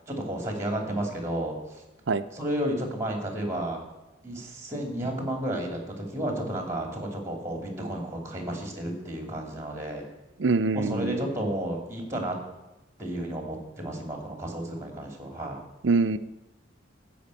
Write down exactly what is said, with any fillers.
ちょっとこう最近上がってますけど、はい。それよりちょっと前に例えばせんにひゃくまんぐらいだった時は、ちょっとなんかちょこちょここうビットコインをこう買い増ししてるっていう感じなので、うんうんもうそれでちょっともういいかなっていうふうに思ってます、今この仮想通貨に関しては。はうん。